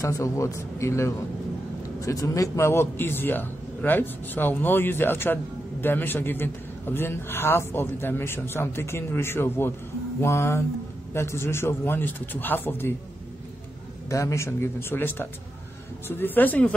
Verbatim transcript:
Chance of what? eleven. So to make my work easier, right? So I will not use the actual dimension given. I'm using half of the dimension. So I'm taking ratio of what? one. That is ratio of one is to two, half of the dimension given. So let's start. So the first thing you